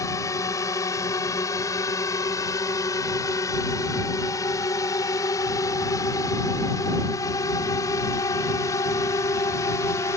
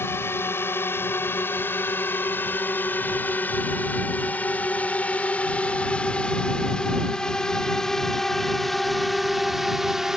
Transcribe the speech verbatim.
(no speech)